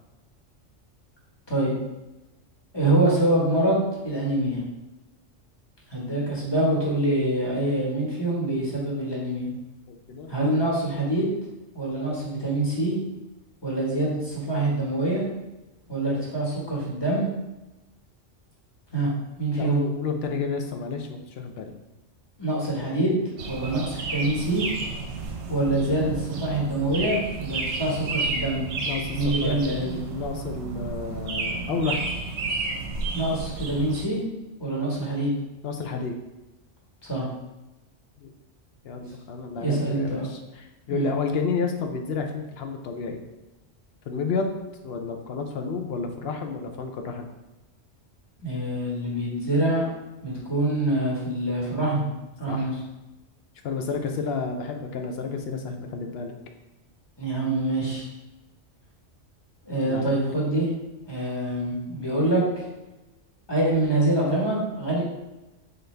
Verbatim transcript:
طيب، ايه هو سبب مرض الأنيميا؟ هديلك أسباب وتقول لي أي مين فيهم بيسبب الأنيميا. كده. هل نقص الحديد، ولا نقص فيتامين سي، ولا زيادة الصفائح الدموية، ولا ارتفاع السكر في الدم؟ ها، مين لا، فيهم؟ قولهم تاني كده لسه، معلش ما كنتش واخد بالي. نقص الحديد، ولا نقص فيتامين سي، ولا زيادة الصفائح الدموية، ولا ارتفاع السكر في الدم؟ نقص مين اللي كان الصفائح، الأقل؟ نقص ال أول واحد. نقص فيتامين سي ولا نقص الحديد؟ نقص الحديد. صح. يلا أنا اللي اسأل عليا انت يا بقى. باشا. يقول لي هو الجنين يا اسطى بيتزرع فين في الحمل الطبيعي؟ في المبيض ولا في قناة فالوب ولا في الرحم ولا في عنق الرحم؟ آه، اللي بيتزرع بتكون آه، في ال- في الرحم. رحم. صح. شوف أنا بسألك أسئلة، بحبك أنا أسألك أسئلة سهلة، خلي بالك. يا عم ماشي. آه، يلا. طيب خد دي. آه، بيقول لك أي من هذه الأطعمة غني